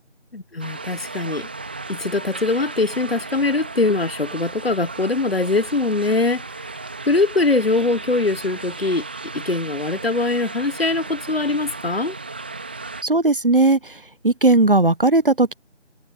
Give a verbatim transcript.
ああ、確かに。一度立ち止まって一緒に確かめるっていうのは職場とか学校でも大事ですもんね。グループで情報共有するとき、意見が割れた場合の話し合いのコツはありますか？そうですね。意見が分かれた時